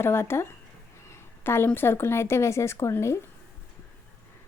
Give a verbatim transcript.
తర్వాత తాలింపు సరుకులను అయితే వేసేసుకోండి.